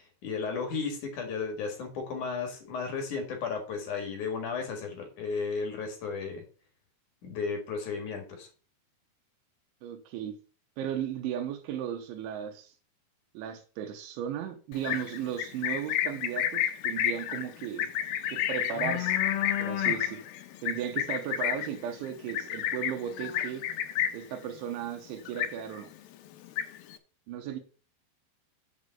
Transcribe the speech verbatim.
y de la logística ya, ya está un poco más, más reciente para pues ahí de una vez hacer eh, el resto de, de procedimientos. Ok, pero digamos que los, las, las personas, digamos, los nuevos candidatos tendrían como que, que prepararse, por así decirlo. Tendrían que estar preparados en caso de que el pueblo vote que esta persona se quiera quedar o no. No sería.